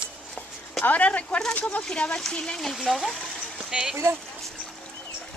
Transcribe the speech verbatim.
Ahora, ¿recuerdan cómo giraba Chile en el globo? Sí. Cuidado.